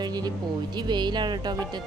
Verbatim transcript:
കഴിഞ്ഞ് ഇനി പോയിട്ട് വെയിലാണ് കേട്ടോ മുറ്റത്ത്.